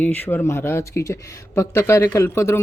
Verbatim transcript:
ईश्वर महाराज की जय. भक्त कार्य कल्पद्रुम